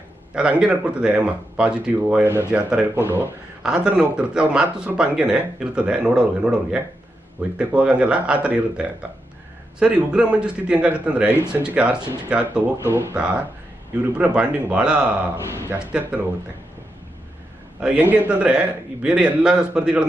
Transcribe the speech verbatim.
ಅದು ಹಂಗೆ ನಡ್ಕೊಳ್ತಿದೆ ಅಮ್ಮ, ಪಾಸಿಟಿವ್ ಎನರ್ಜಿ ಆ ಥರ ಹೇಳ್ಕೊಂಡು ಆ ಥರನೇ ಹೋಗ್ತಿರುತ್ತೆ. ಅವ್ರ ಮಾತು ಸ್ವಲ್ಪ ಹಂಗೇನೆ ಇರ್ತದೆ ನೋಡೋರಿಗೆ ನೋಡೋರಿಗೆ ವೈಯಕ್ತಿಕವಾಗಿ ಹಂಗಲ್ಲ, ಆ ಥರ ಇರುತ್ತೆ ಅಂತ. ಸರಿ, ಉಗ್ರ ಮಂಜು ಸ್ಥಿತಿ ಹೆಂಗಾಗುತ್ತೆ ಅಂದರೆ ಐದು ಸಂಚಿಕೆ ಆರು ಸಂಚಿಕೆ ಆಗ್ತಾ ಹೋಗ್ತಾ ಹೋಗ್ತಾ ಇವರಿಬ್ಬರ ಬಾಂಡಿಂಗ್ ಭಾಳ ಜಾಸ್ತಿ ಆಗ್ತಾನೆ ಹೋಗುತ್ತೆ. ಹೆಂಗೆ ಅಂತಂದರೆ ಈ ಬೇರೆ ಎಲ್ಲ ಸ್ಪರ್ಧಿಗಳನ್ನ